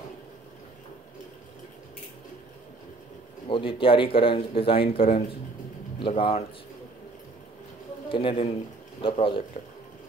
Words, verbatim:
ਉਹਦੀ ਤਿਆਰੀ ਕਰਨ 'ਚ, ਡਿਜ਼ਾਈਨ ਕਰਨ 'ਚ, ਲਗਾਉਣ 'ਚ ਕਿੰਨੇ ਦਿਨ ਦਾ ਪ੍ਰੋਜੈਕਟ ਹੈ?